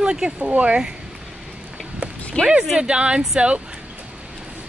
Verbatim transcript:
Looking for, where's the Dawn soap?